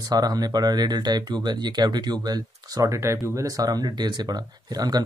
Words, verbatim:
सारा हमने पढ़ा। रेडियल टाइप ट्यूबवेल, ये cavity tubewell, slotted type tubewell, सारा हमने डिटेल से पढ़ा। फिर अनकन